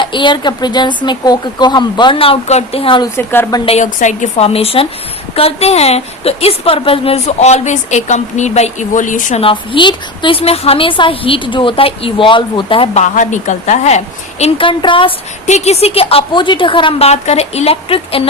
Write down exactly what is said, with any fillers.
Air के presence में Coke को हम बर्न आउट करते हैं और उससे कार्बन डाइऑक्साइड की फॉर्मेशन करते हैं। तो इस पर्पज में always accompanied bye evolution of heat, तो इसमें हमेशा हीट जो होता है इवॉल्व होता है, बाहर निकलता है। इन कंट्रास्ट ठीक इसी के अपोजिट अगर हम बात करें इलेक्ट्रिक